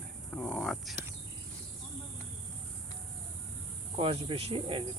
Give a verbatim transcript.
ও আচ্ছা, কষ বেশি। এই যে